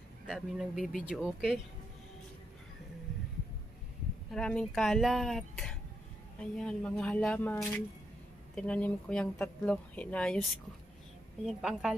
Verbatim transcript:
Dami nagbibideo, okay? Maraming kalat. Ayan, mga halaman. Tinanim ko yung tatlo. Inayos ko. Ayan pa ang kalat.